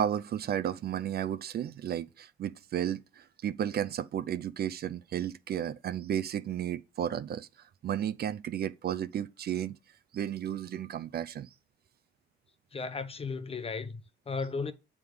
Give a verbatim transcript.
powerful side of money, I would say. Like with wealth, people can support education, healthcare, and basic need for others. Money can create positive change when used in compassion. Yeah, absolutely right. Uh, donate.